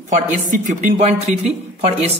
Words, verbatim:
for S C fifteen point three three, for S